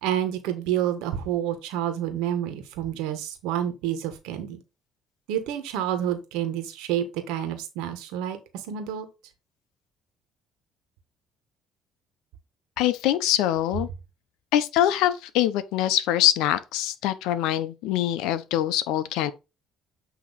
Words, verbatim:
And you could build a whole childhood memory from just one piece of candy. Do you think childhood candies shape the kind of snacks you like as an adult? I think so. I still have a weakness for snacks that remind me of those old can